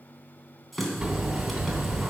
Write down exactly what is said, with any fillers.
(no speech)